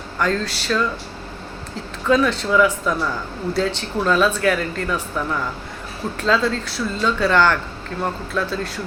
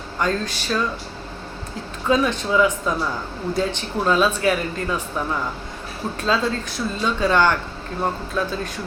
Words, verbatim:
आयुष्य इतकं नश्वर असताना, उद्याची कुणालाच गॅरंटी नसताना, कुठला तरी क्षुल्लक राग किंवा कुठला तरी